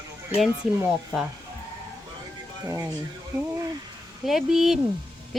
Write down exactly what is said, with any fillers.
Yan si Mocha. Yan. Oh, Levin.